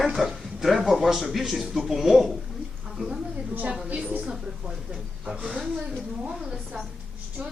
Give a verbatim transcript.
Треба ваша більшість в допомогу. А коли ми відмовилися, кількісно приходьте, а коли ми відмовилися, що